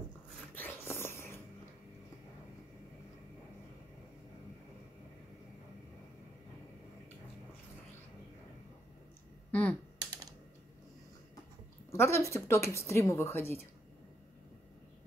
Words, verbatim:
М-м. Как там в ТикТоке в стримы выходить?